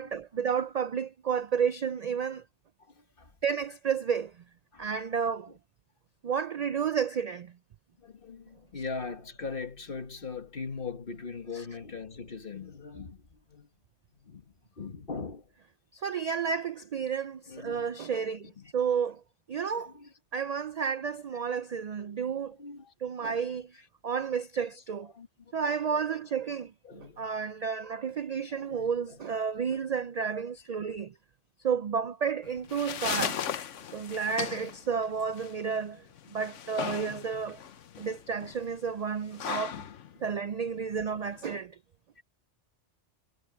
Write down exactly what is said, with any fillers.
without public corporation, even ten expressway and uh, won't reduce accident. Yeah, it's correct. So it's a teamwork between government and citizen. So real life experience uh, sharing. So you know, I once had the small accident due to my own mistakes too. So I was uh, checking and uh, notification holes, uh, wheels, and driving slowly. So bumped into a car. So glad it's uh, was a mirror, but uh, yes, a distraction is a one of the landing reason of accident.